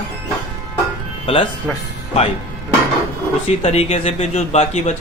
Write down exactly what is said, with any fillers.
Plus plus five. उसी तरीके से फिर जो बाकी बचे